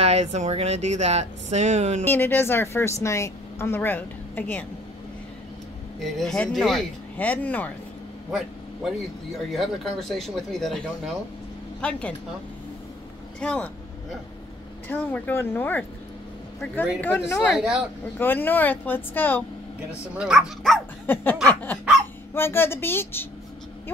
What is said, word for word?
guys, and we're gonna do that soon. And it is our first night on the road again. It is Heading indeed. North. Heading north. What? What are you? Are you having a conversation with me that I don't know? Pumpkin. Huh? Tell him. Yeah. Tell him we're going north. We're you going to go north. Out? We're going north. Let's go. Get us some room. You want to go to the beach?